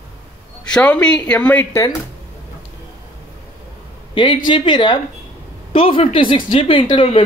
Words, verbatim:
Xiaomi M I ten, eight G B RAM, two fifty-six G B internal memory.